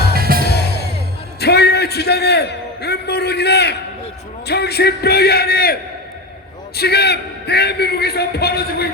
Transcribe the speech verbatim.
저희의 주장은 음모론이나 정신병이 아닌 지금 대한민국에서 벌어지고 있는